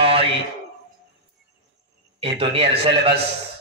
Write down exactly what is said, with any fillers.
এই দুনিয়ার সিলেবাস